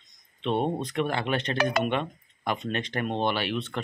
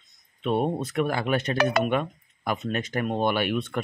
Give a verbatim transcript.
तो उसके बाद अगला स्ट्रेटेजी दूंगा, आप नेक्स्ट टाइम वो वाला यूज़ कर